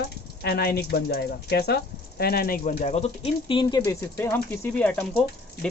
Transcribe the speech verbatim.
Anionic बन जाएगा। कैसा? एनायनिक बन जाएगा। तो इन तीन के बेसिस पे हम किसी भी एटम को